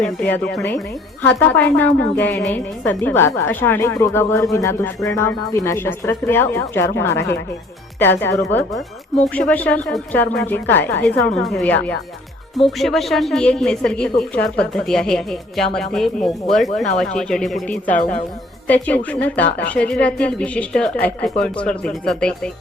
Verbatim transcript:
पेंढऱ्या दुखणे, हातापायांना मुंग्या येणे, संधिवात अशा अनेक रोगावर विना दुष्परिणाम विना शस्त्रक्रिया उपचार होणार आहे। त्याचबरोबर मोक्षवशन उपचार म्हणजे काय हे जाणून घेऊया। मोक्षवशन ही एक नैसर्गिक उपचार पद्धती आहे ज्यामध्ये मोगवर्ट नावाची जडीबुटी जाळून त्याची उष्णता शरीरातील विशिष्ट ॲक्युपॉइंट्सवर दिली जाते।